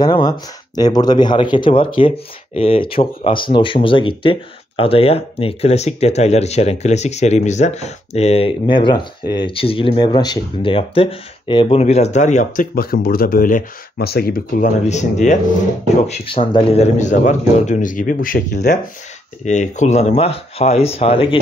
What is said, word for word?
Ama e, burada bir hareketi var ki e, çok aslında hoşumuza gitti. Adaya e, klasik detaylar içeren klasik serimizden e, membran, e, çizgili membran şeklinde yaptı. E, bunu biraz dar yaptık. Bakın burada böyle masa gibi kullanabilsin diye. Çok şık sandalyelerimiz de var. Gördüğünüz gibi bu şekilde e, kullanıma haiz hale getirdik.